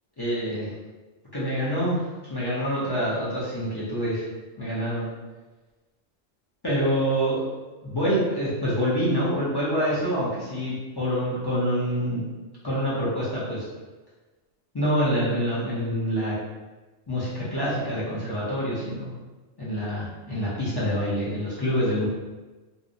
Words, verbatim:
Eh, porque me ganó, pues me ganaron otra, otras inquietudes, me ganaron. Pero vuel- eh, pues volví, ¿no? Vuel- Vuelvo a eso, aunque sí por un, con un, con una propuesta, pues no en la, en la, en la música clásica de conservatorio, sino en la, en la pista de baile, en los clubes de loop.